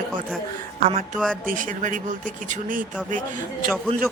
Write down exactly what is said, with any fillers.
কথা। আমার তো আর দেশের বাড়ি বলতে কিছু নেই, তবে যখন যখন